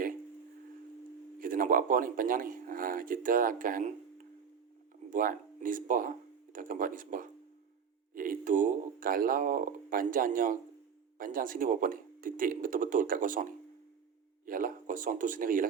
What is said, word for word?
Okay. Kita nak buat apa ni? Panjang ni. Ha, kita akan buat nisbah. Kita akan buat nisbah. Iaitu kalau panjangnya, panjang sini berapa ni? Titik betul-betul kat kosong ni. Ialah kosong tu sendirilah.